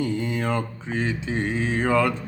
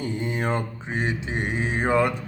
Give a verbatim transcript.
আকৃতি